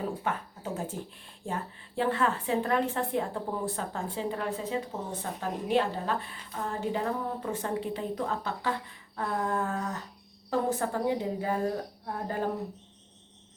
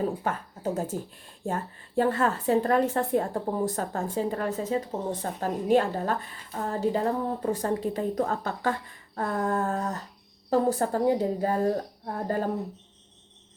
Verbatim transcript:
upah atau gaji ya. Yang H, sentralisasi atau pemusatan. Sentralisasi atau pemusatan ini adalah uh, di dalam perusahaan kita itu apakah uh, pemusatannya dari dal, uh, dalam